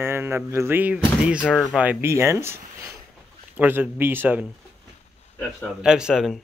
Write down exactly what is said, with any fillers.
And I believe these are by B Ns. Or is it B seven? F seven. F seven.